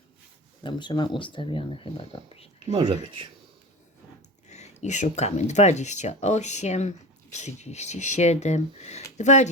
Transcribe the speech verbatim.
Dobrze mam ustawione chyba, dobrze. Może być. I szukamy dwadzieścia osiem, trzydzieści siedem, dwadzieścia